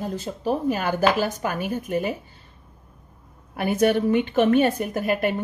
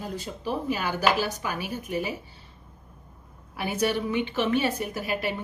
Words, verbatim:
घालू शकतो. मी अर्धा ग्लास पाणी घातलेले आणि जर मीठ कमी असेल तर ह्या टायमिंग